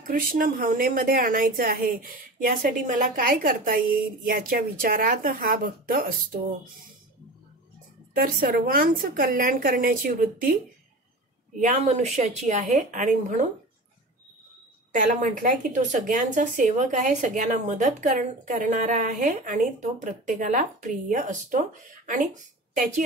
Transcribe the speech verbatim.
कृष्ण भावनेमध्ये आणायचं आहे, यासाठी मला काय करता येईल याच्या विचारात हा भक्त असतो. तर सर्वांचं कल्याण करण्याची वृत्ती या मनुष्याची आहे आणि म्हणून त्याला म्हटलंय की तो सगळ्यांचा सेवक आहे, सगळ्यांना मदत कर करणारा आहे आणि तो प्रत्येकाला प्रिय असतो आणि त्याची